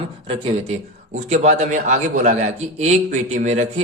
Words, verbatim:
रखे हुए थे। उसके बाद हमें आगे बोला गया कि एक पेटी में रखे